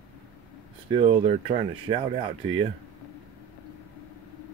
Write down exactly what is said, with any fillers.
Still, they're trying to shout out to you.